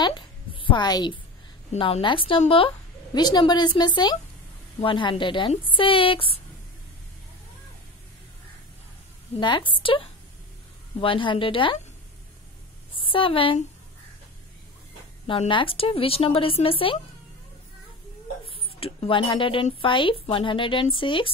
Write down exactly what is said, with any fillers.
and five. Now next number, which number is missing? one hundred six. Next, one hundred seven. Now next, which number is missing? one hundred five, one hundred six,